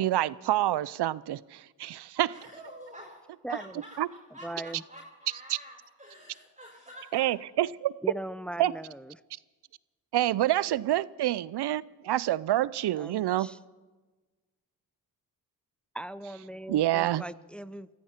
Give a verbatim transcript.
be like Paul or something. Right. Hey, get on my nerves. Hey, but that's a good thing, man. That's a virtue, you know. I want man yeah. like every